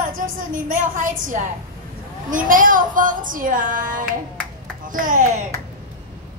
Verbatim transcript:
就是你没有嗨起来，你没有疯起来，对。